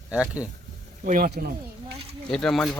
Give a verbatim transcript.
একই ওই মাছটা নাও, এটার মাছ